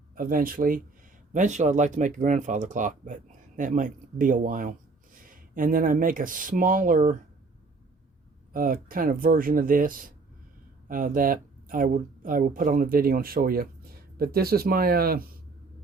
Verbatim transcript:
eventually. Eventually, I'd like to make a grandfather clock, but that might be a while. And then I make a smaller uh, kind of version of this uh, that I would I will put on the video and show you. But this is my uh,